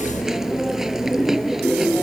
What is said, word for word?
(no speech)